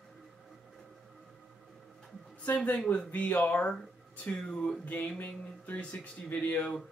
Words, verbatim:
Same thing with V R to gaming, three sixty video